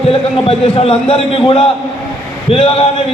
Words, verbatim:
కీలకంగా పనిచేసిన వాళ్ళందరికీ కూడా పిలవగానే